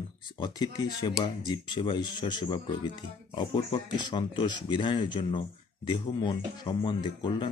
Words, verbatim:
অতিথি সেবা, জীব সেবা, ঈশ্বর সেবা প্রভৃতি। অপরপক্ষে সন্তোষ বিধানের জন্য দেহ মন সম্বন্ধে কল্যাণ